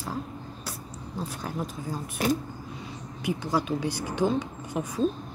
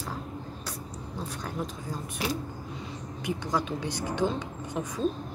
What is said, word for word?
Ça. On fera une autre vue en dessous. Puis il pourra tomber ce qui tombe, on s'en fout.